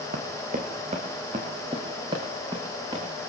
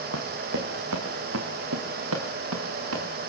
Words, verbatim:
(no speech)